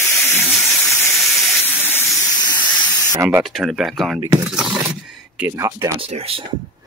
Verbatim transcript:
I'm about to turn it back on because it's getting hot downstairs.